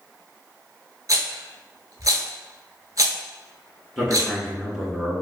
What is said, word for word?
Don't be trying to remember